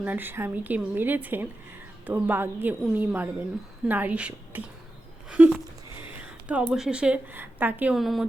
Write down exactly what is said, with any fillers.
ওনার স্বামীকে মেরেছেন, তো বাঘকে উনি মারবেন, নারী শক্তি। তো অবশেষে তাকে অনুমতি